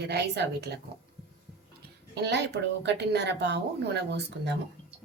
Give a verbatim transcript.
Rice వీటిలకు ఇలా ఇప్పుడు ఒకటిన్నర పావు నూనె పోసుకుందాము.